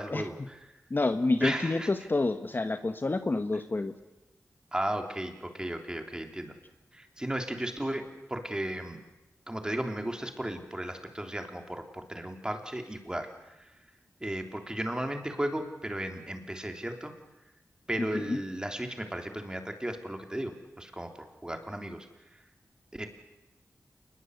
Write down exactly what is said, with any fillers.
el juego. No, millón quinientos todo, o sea, la consola con los dos juegos. Ah, ok, ok, ok, ok, entiendo. Sí, no, es que yo estuve, porque, mm, como te digo, a mí me gusta es por el, por el aspecto social, como por, por tener un parche y jugar. Eh, porque yo normalmente juego, pero en, en P C, ¿cierto? Pero Ujú. el- la Switch me parece pues muy atractiva, es por lo que te digo, pues como por jugar con amigos. Eh,